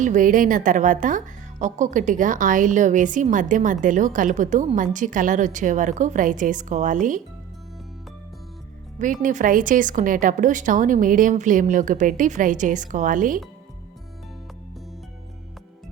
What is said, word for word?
వేడైన తర్వాత ఒక్కొక్కటిగా ఆయిల్లో వేసి మధ్య మధ్యలో కలుపుతూ మంచి కలర్ వచ్చే వరకు ఫ్రై చేసుకోవాలి. వీటిని ఫ్రై చేసుకునేటప్పుడు స్టవ్ని మీడియం ఫ్లేమ్లోకి పెట్టి ఫ్రై చేసుకోవాలి.